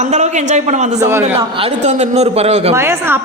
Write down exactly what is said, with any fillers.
அந்த அளவுக்கு என்ஜாய் பண்ணுவோம் அந்த சவுண்ட் எல்லாம். அடுத்து வந்து இன்னொரு பறவை வயசு